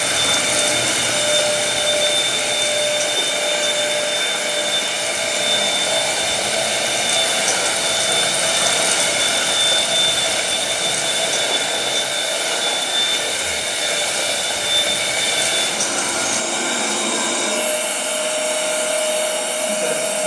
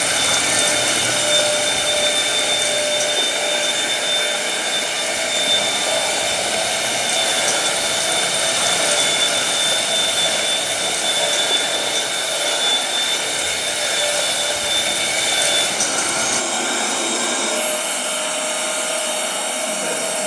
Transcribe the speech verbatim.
(no speech)